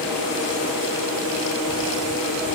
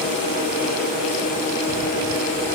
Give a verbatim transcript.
(no speech)